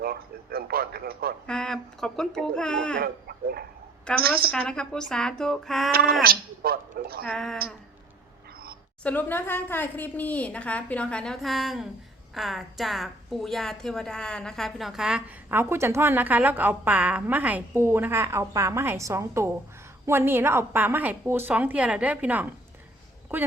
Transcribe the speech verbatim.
เนาะเดินพ่อเดินพ่อครับขอบคุณปู่ค่ะกรรมนมัสการนะคะปู่สาธุค่ะค่ะสรุปแนวทางท้ายคลิปนี้นะคะพี่น้องคะแนวทางจากปู่ย่าเทวดานะคะพี่น้องคะเอาคู่จันท่อนนะคะแล้วก็เอาป่ามาให้ปูนะคะเอาป่ามาให้สองตัววันนี้แล้วเอาป่ามาให้ปูสองเทียร์แล้วเด้อพี่น้อง